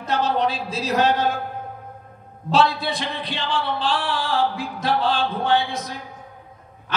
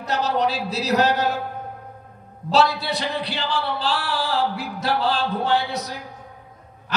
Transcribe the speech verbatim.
আবার অনেক দেরি হয়ে গেল। বাড়িতে এসে দেখি আমার মা বৃদ্ধা মা ঘুমায় গেছে।